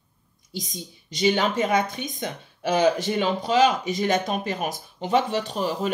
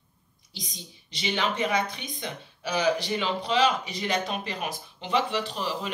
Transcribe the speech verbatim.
Ici, j'ai l'impératrice, euh, j'ai l'empereur et j'ai la tempérance. On voit que votre relation